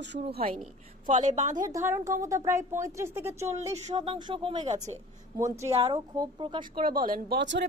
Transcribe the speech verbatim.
শুরু হয়নি, ফলে বাঁধের ধারণ ক্ষমতা প্রায় পঁয়ত্রিশ থেকে চল্লিশ শতাংশ কমে গেছে। মন্ত্রী আরো ক্ষোভ প্রকাশ করে বলেন, বছরে